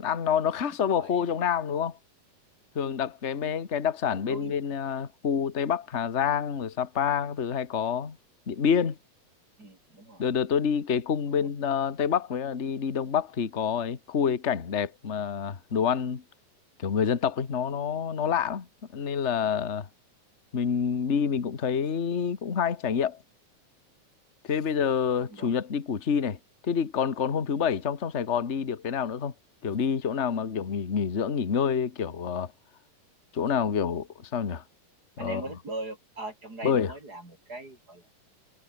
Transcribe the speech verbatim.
ăn nó nó khác so với bò khô trong Nam đúng không? Thường đặc cái mấy cái đặc sản bên bên ờ, khu Tây Bắc Hà Giang rồi Sapa các thứ hay có Điện Biên. Ừ, đúng rồi. Đợt đợt tôi đi cái cung bên ờ, Tây Bắc với là đi đi Đông Bắc thì có ấy khu ấy cảnh đẹp mà đồ ăn kiểu người dân tộc ấy nó nó nó lạ lắm. Nên là mình đi mình cũng thấy cũng hay trải nghiệm. Thế bây giờ Đúng chủ rồi. nhật đi Củ Chi này. Thế thì còn còn hôm thứ bảy trong trong Sài Gòn đi được cái nào nữa không? Kiểu đi chỗ nào mà kiểu nghỉ nghỉ dưỡng nghỉ ngơi kiểu ờ, chỗ nào kiểu sao nhỉ? Bên Ờ, em có thích bơi không? Ờ, trong đây nó bơi à? mới làm một cái gọi là